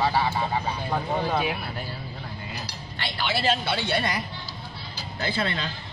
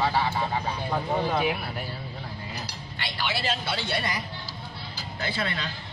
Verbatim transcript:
đạp đạp đạp đạp lên chén nè, đây cái này nè. Ấy gọi nó đi anh, gọi đi dễ nè. Để sau đây nè.